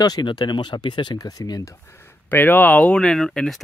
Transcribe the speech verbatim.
perfecto si no tenemos ápices en crecimiento. Pero aún en, en esta